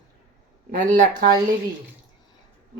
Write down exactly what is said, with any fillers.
நல்லா கழுவி